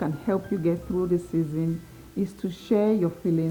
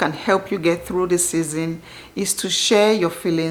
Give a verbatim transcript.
can help you get through this season is to share your feelings